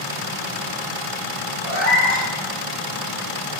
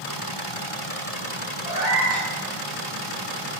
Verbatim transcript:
(no speech)